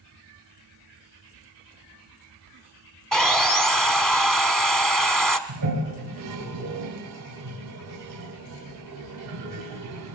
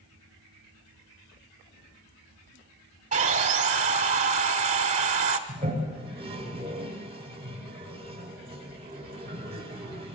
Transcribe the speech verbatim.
(no speech)